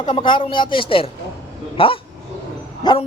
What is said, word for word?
Kamakaharong ni Ate Esther? Ha? Anong